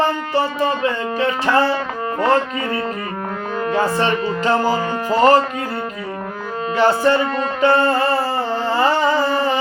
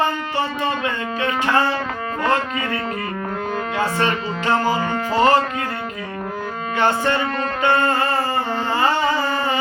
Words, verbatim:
তবে কেঠা ফকিরি কি গাছের গুটা মন ফকিরি কি গাছের গুটা